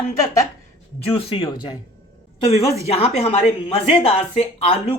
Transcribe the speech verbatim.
अंदर तक जूसी हो जाए। तो व्यूअर्स यहाँ पे हमारे मजेदार से आलू